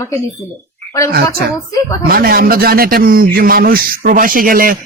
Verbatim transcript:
আমাকে দিছিল। মানে আমরা জানি একটা মানুষ প্রবাসে গেলে